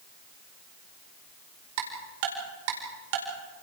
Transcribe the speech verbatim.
(no speech)